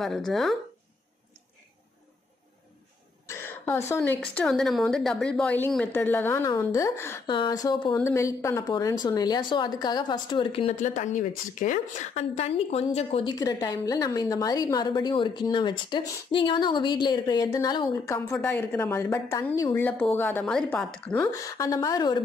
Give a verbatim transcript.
வருது. So next வந்து நம்ம வந்து டபுள் பாயிலிங் மெத்தடில் தான் நான் வந்து சோப்பை வந்து மெல்ட் பண்ண போகிறேன்னு சொன்னேன் இல்லையா. ஸோ அதுக்காக ஃபஸ்ட்டு ஒரு கிண்ணத்தில் தண்ணி வச்சுருக்கேன். அந்த தண்ணி கொஞ்சம் கொதிக்கிற டைமில் நம்ம இந்த மாதிரி மறுபடியும் ஒரு கிண்ணம் வச்சுட்டு, நீங்கள் வந்து உங்கள் வீட்டில் இருக்கிற எதுனாலும் உங்களுக்கு கம்ஃபர்ட்டாக இருக்கிற மாதிரி, பட் தண்ணி உள்ளே போகாத மாதிரி பார்த்துக்கணும். அந்த மாதிரி ஒரு